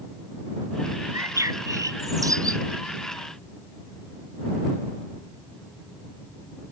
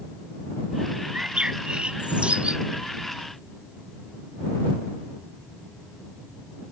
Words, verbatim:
(no speech)